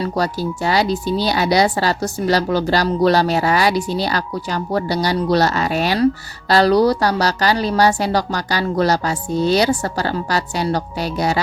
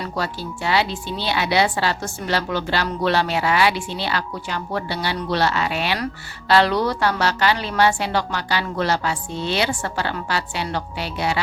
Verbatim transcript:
kuah kinca. Di sini ada seratus sembilan puluh gram gula merah. Di sini aku campur dengan gula aren. Lalu tambahkan lima sendok makan gula pasir, seperempat sendok teh garam.